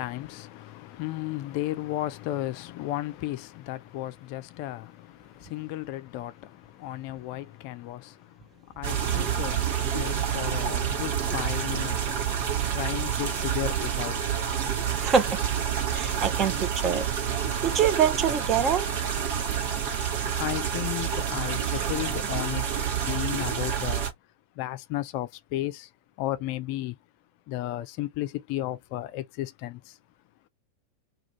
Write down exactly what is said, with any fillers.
Times. Mm, there was this one piece that was just a single red dot on a white canvas. I stood there for a good five minutes trying to figure it out. I can picture it. Did you eventually get it? I think I settled on it being about the vastness of space or maybe the simplicity of uh, existence.